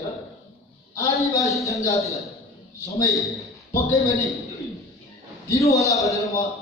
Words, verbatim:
आदिवासी जनजातिलाई समय पक्कै पनि दिनु होला भनेर म